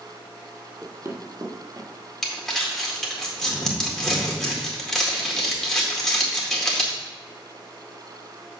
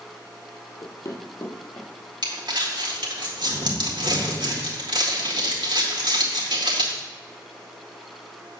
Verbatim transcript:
(no speech)